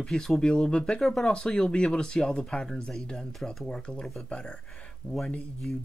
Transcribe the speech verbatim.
piece will be a little bit bigger, but also you'll be able to see all the patterns that you've done throughout the work a little bit better when you